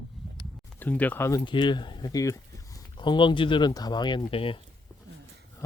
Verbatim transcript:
등대 가는 길 여기 관광지들은 다 망했네.